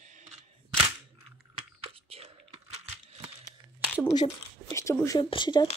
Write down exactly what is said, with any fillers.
Ještě můžeme ještě můžem přidat